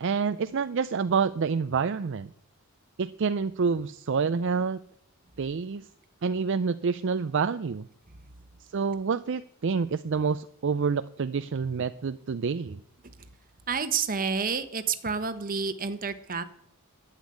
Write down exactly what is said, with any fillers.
And it's not just about the environment. It can improve soil health, taste, and even nutritional value. So, what do you think is the most overlooked traditional method today? I'd say it's probably intercrop